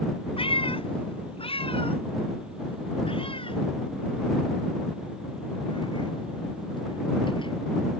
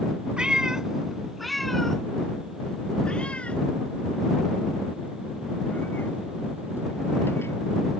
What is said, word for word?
(no speech)